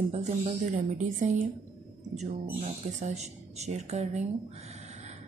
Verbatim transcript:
Simple simple सी remedies हैं ये जो मैं आपके साथ शेयर कर रही हूँ।